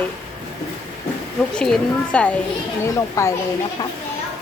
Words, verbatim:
ลูกชิ้นใส่นี้ลงไปเลยนะคะ